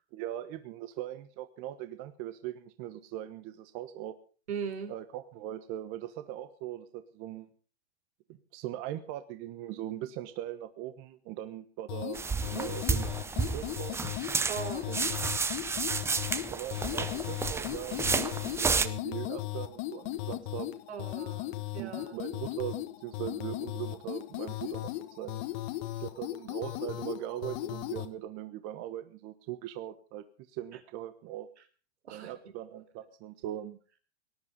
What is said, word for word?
Ja, eben, das war eigentlich auch genau der Gedanke, weswegen ich mir sozusagen dieses Haus auch, Mhm. äh, kaufen wollte, weil das hatte auch so das hatte so 'n so 'ne Einfahrt, die ging so 'n bisschen steil nach oben und dann war da äh, so 'n Kirschbaum und da war da war 'n Kirschbaum da, den äh, die Erdbeeren und so angepflanzt haben. Oh, Und ja. meine Mutter beziehungsweise unsere Mutter, mein Bruder noch sozusagen, die hat dann draußen halt immer gearbeitet und wir haben ihr dann irgendwie beim Arbeiten so zugeschaut, halt bisschen mitgeholfen auch bei den Erdbeeren anpflanzen und so.